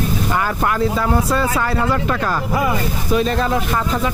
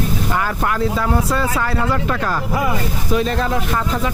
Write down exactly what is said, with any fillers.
আর পানির দাম হচ্ছে চার হাজার টাকা, চলে গেল সাত হাজার